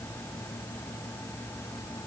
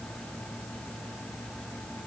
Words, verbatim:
(no speech)